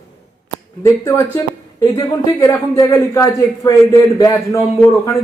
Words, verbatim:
দেখতে পাচ্ছেন এই দেখুন ঠিক এরকম জায়গায় লেখা আছে এক্সপায়ারি ডেট, ব্যাচ নম্বর, ওখানে